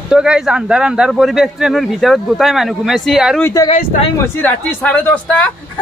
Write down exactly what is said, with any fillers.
তো গাইজ আন্ধাৰ আন্ধাৰ পৰিৱেশ ট্ৰেইনৰ ভিতৰত গোটাই মানুহ ঘুমাইছি আৰু এতিয়া গাইজ টাইম হৈছে ৰাতি চাৰে দহটা